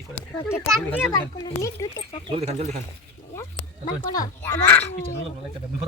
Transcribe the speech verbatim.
জলদি খান জলদি খান